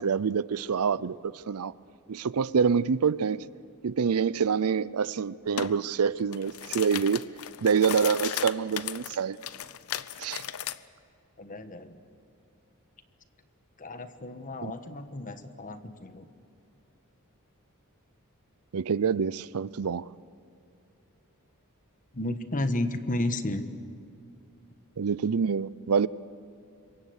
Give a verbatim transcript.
da vida pessoal, a vida profissional. Isso eu considero muito importante. E tem gente lá, né, assim, tem alguns chefes meus que você vai ver, dez horas da noite tá mandando mensagem. É verdade. Cara, foi uma ótima conversa falar contigo. Eu que agradeço, foi muito bom. Muito prazer em te conhecer. Prazer todo meu. Valeu.